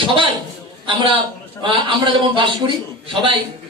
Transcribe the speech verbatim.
সবাই আমরা আমরা যেমন বাস করি সবাই